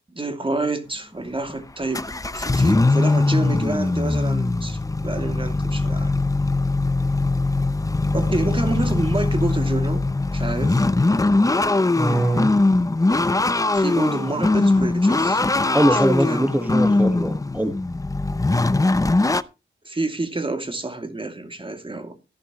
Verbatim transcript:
ديريك وايت ولا اخد طيب، في في المفروض اخد جيرمي جرانت مثلا. لا جيرمي جرانت مش هلعب. اوكي ممكن ممكن اخد مايكل بورتر جونيور مش عارف. في برضه مارفلز بريتشز حلو حلو مايكل بورتر جونيور حلو. في في كذا اوبشن صح في دماغي مش عارف ايه هو.